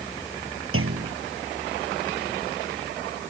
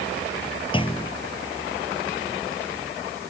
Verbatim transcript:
(no speech)